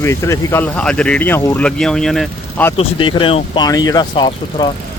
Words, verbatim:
ਵੇਚ ਰਹੇ ਸੀ ਕੱਲ੍ਹ, ਅੱਜ ਰੇਹੜੀਆਂ ਹੋਰ ਲੱਗੀਆਂ ਹੋਈਆਂ ਨੇ। ਅੱਜ ਤੁਸੀਂ ਦੇਖ ਰਹੇ ਹੋ ਪਾਣੀ ਜਿਹੜਾ ਸਾਫ਼ ਸੁਥਰਾ